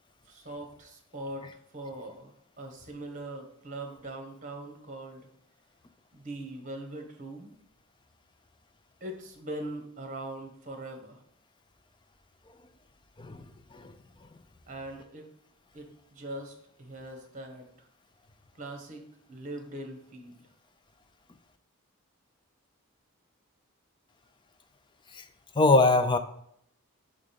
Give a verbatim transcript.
soft spot for a similar club downtown called the Velvet Room. It's been around forever and it it just has that classic lived in feel. Oh, I have heard.